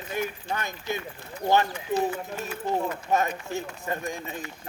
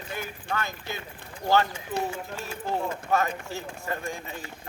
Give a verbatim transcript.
eight, nine, ten. one, two, three, four, five, six, seven, eight,